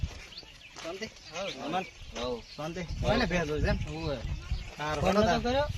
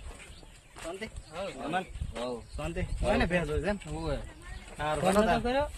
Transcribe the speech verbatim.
શાંતિ? હા, અમન. હા, શાંતિ. કોઈને ભેજો છે એમ? ઓય. સારું. કર્યો